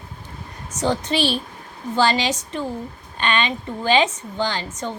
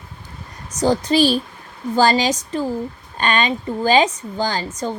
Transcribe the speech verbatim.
So three, one s two and two s one. So